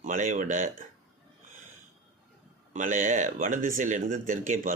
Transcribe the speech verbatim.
மலையோட மலையை வடதிசையிலிருந்து தெற்கே பார்க்க